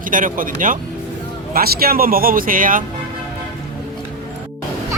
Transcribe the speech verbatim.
기다렸거든요. 맛있게 한번 먹어보세요.